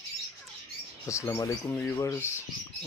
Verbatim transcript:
अस्सलाम वालेकुम व्यूवर्स,